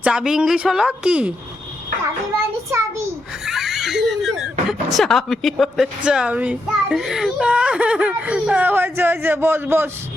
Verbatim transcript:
চাবি ইংলিশ হলো কি? চাবি মানে চাবি। চাবি মানে চাবি। হয়েছে হয়েছে, বস বস।